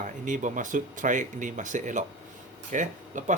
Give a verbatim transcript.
Ini bermaksud try ini masih elok. Okay. Lepas